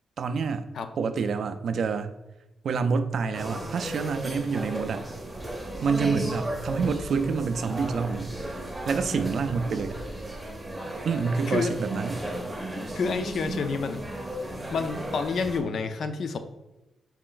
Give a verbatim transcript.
ตอนเนี้ยปกครับติแล้วอ่ะมันจะเวลามดตายแล้วอ่ะถ้าเชื้อราตัวนี้มันอยู่ในมดอ่ะมันจะเหมือนแบบทำให้มดฟื้นขึ้นมาเป็นซอมบี้อีกรอบหนึงแล้วก็สิงร่างมดไปเลยอืมคือปคือรสิตแบบนั้นคือไอเชื้อเชื้อนี้มันมันตอนนี้ยังอยู่ในขั้นที่ศพ